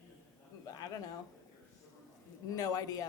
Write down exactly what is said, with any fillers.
I don't know. No idea.